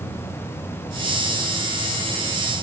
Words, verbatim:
(no speech)